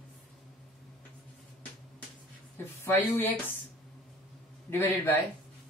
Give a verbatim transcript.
five x divided by